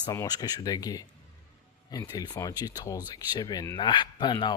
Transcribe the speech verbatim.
ساموش که شدگی این تلفنچی توزه کشه به نحپه